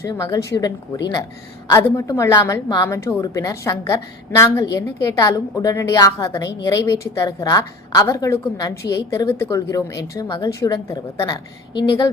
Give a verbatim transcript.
மகிழ்ச்சியுடன் கூறினர். அது மட்டுமல்லாமல் மாமன்ற உறுப்பினர் சங்கர், நாங்கள் என்ன கேட்டாலும் உடனடியாக அதனை நிறைவேற்றி தருகிறார், அவர்களுக்கும் நன்றியை தெரிவித்துக் கொள்கிறோம் என்று மகிழ்ச்சியுடன் தெரிவித்தனர். இந்நிகழ்வு